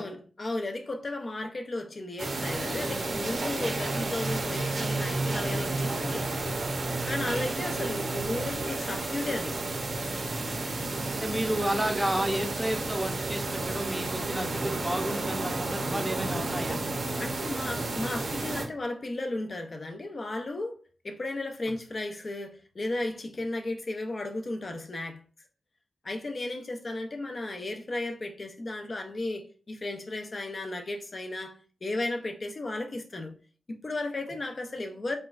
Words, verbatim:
అవును. అవును. అది కొత్తగా మార్కెట్‌లో వచ్చింది ఎయిర్ ఫ్రైయర్. అది newly two thousand twenty nineteen అలాగేదో వచ్చిందది. కానీ అదైతే అసలు నూడిల్స్‌కి సబ్‌స్టిట్యూటే అది. అంటే మీరు అలాగా ఎయిర్ ఫ్రైయర్‌తో వంట చేసి పెట్టడం మీకొచ్చిన అతిథులు బాగుందన్న సందర్భాలేమైనా ఉన్నాయా? అంటే మా మా అతిథులంటే వాళ్ళ పిల్లలుంటారు కదండీ! వాళ్ళు ఎప్పుడైనా ఇలా ఆ! ఫ్రెంచ్ ఫ్రైస్ లేదా ఈ చికెన్ నగెట్స్ ఏవేవో అడుగుతుంటారు స్నాక్స్. అయితే నేనేం చేస్తానంటే మన ఎయిర్ ఫ్రైయర్ పెట్టేసి దాంట్లో అన్నీ ఈ ఫ్రెంచ్ ఫ్రైస్ అయినా, నగెట్స్ అయినా ఏవైనా పెట్టేసి వాళ్ళకిస్తాను. ఇప్పుడు వరకైతే ఓహ్! నాకసలు ఎవ్వరు